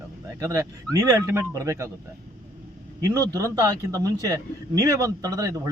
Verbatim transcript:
ಬರಬೇಕಾಗುತ್ತೆ, ಯಾಕಂದರೆ ನೀವೇ ಅಲ್ಟಿಮೇಟ್ ಬರಬೇಕಾಗುತ್ತೆ. ಇನ್ನೂ ದುರಂತ ಹಾಕಿಂತ ಮುಂಚೆ ನೀವೇ ಬಂದು ತಡೆದ್ರೆ ಇದು